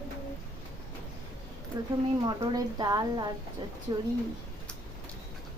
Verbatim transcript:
প্রথমে মটরের ডাল আর চচ্চড়ি।